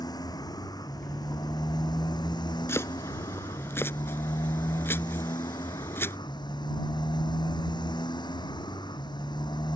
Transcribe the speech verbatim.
(no speech)